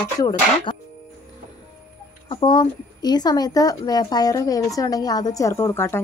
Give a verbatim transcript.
അടച്ചു കൊടുക്കാം. അപ്പോൾ ഈ സമയത്ത് പയർ വേവിച്ചിട്ടുണ്ടെങ്കിൽ അത് ചേർത്ത് കൊടുക്കാം കേട്ടോ.